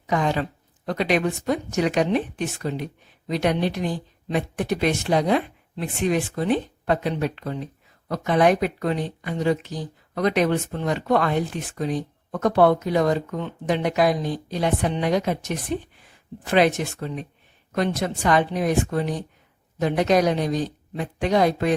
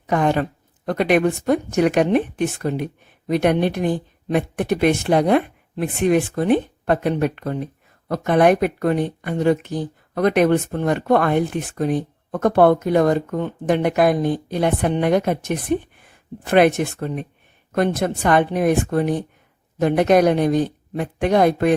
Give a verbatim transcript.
కారం, ఒక table spoon జీలకర్రని తీసుకోండి. వీటన్నిటిని మెత్తటి పేస్ట్ లాగా మిక్సీ వేసుకొని పక్కన పెట్టుకోండి. ఒక కళాయి పెట్టుకొని అందులోకి ఒక టేబుల్ స్పూన్ వరకు ఆయిల్ తీసుకొని ఒక పావు కిలో వరకు దొండకాయల్ని ఇలా సన్నగా కట్ చేసి ఫ్రై చేసుకోండి. కొంచెం సాల్ట్ని వేసుకొని దొండకాయలు అనేవి మెత్తగా అయిపోయే